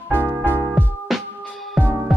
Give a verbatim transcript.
(no speech)